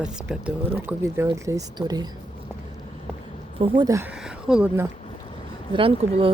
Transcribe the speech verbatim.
двадцять п'ятого року відео для історії. Погода холодна. Зранку було